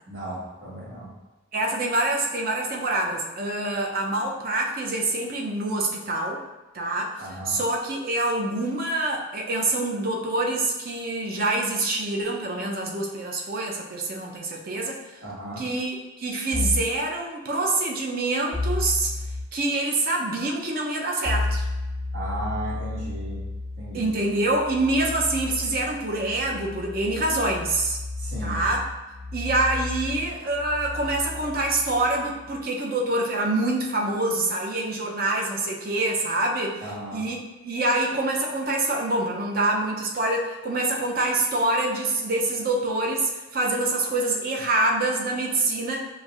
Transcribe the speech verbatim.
Não, também não. Essa tem várias, tem várias temporadas. Uh, a Malpractice é sempre no hospital, tá? Aham. Só que é alguma... É, são doutores que já existiram, pelo menos as duas primeiras foi, essa terceira não tenho certeza, que, que fizeram procedimentos que eles sabiam que não ia dar certo. Ah, entendi. entendi. Entendeu? E mesmo assim eles fizeram por ego, por N razões. Sim. Tá? E aí uh, começa a contar a história do porquê que o doutor era muito famoso, saía em jornais, não sei o que, sabe? Ah. E, e aí começa a contar a história, bom, pra não dar muito spoiler, começa a contar a história de, desses doutores fazendo essas coisas erradas da medicina